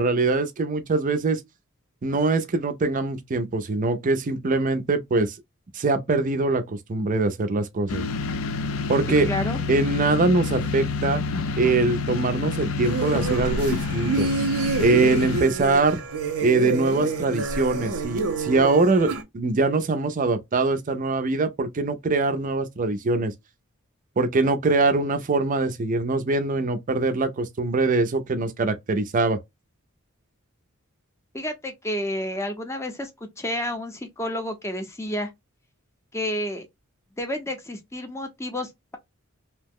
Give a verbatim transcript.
La realidad es que muchas veces no es que no tengamos tiempo, sino que simplemente pues se ha perdido la costumbre de hacer las cosas. Sí, Porque claro. en nada nos afecta el tomarnos el tiempo de hacer algo distinto, en empezar eh, de nuevas tradiciones. Si, si ahora ya nos hemos adaptado a esta nueva vida, ¿por qué no crear nuevas tradiciones? ¿Por qué no crear una forma de seguirnos viendo y no perder la costumbre de eso que nos caracterizaba? Fíjate que alguna vez escuché a un psicólogo que decía que deben de existir motivos